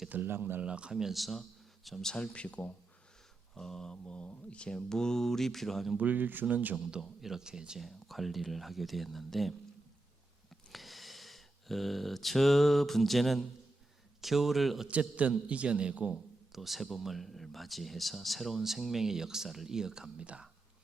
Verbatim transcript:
들락날락하면서 좀 살피고 어 뭐 이렇게 물이 필요하면 물 주는 정도 이렇게 이제 관리를 하게 되었는데 어 저 분재는 겨울을 어쨌든 이겨내고 또 새봄을 맞이해서 새로운 생명의 역사를 이어갑니다.